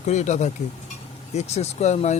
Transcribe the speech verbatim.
করে এটা থাকে এক্স স্কোয়ার মাইনাস